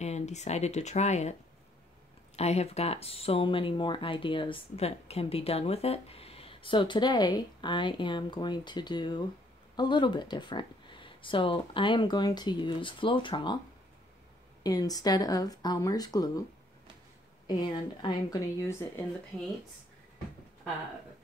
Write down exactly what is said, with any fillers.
and decided to try it, I have got so many more ideas that can be done with it. So today I am going to do a little bit different. So I am going to use Floetrol instead of Elmer's glue, and I'm going to use it in the paints. Uh,